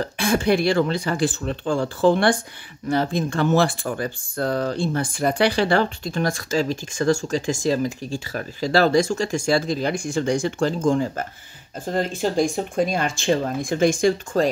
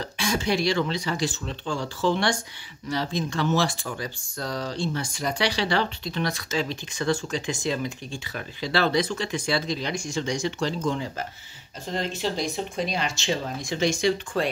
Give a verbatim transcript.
ფერია, რომელიც აგესრულებთ ყველა თხოვნას, ვინ გამოასწორებს იმას, რაც აი ხედავთ, თვითონაც ხტებით იქ, სადაც უკეთესია მეთქი გითხარი. ხედავთ, ეს უკეთესი ადგილი არის ისევ და ისევ თქვენი გონება. ისევ და ისევ თქვენი არჩევანი, ისევ და ისევ თქვენ